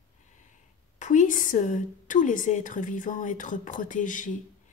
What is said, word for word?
Puissent tous les êtres vivants être protégés